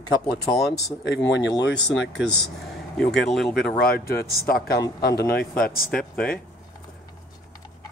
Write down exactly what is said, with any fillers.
a couple of times, even when you loosen it, because you'll get a little bit of road dirt stuck un underneath that step there.